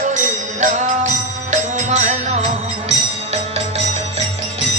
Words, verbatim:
তোমায়